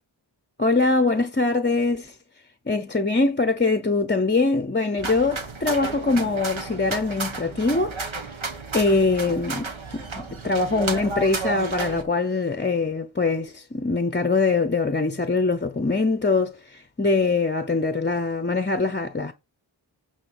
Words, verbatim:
Hola, buenas tardes. Estoy bien, espero que tú también. Bueno, yo trabajo como auxiliar administrativo. eh, Trabajo en una empresa para la cual eh, pues me encargo de, de organizarle los documentos, de atender la, manejar las, las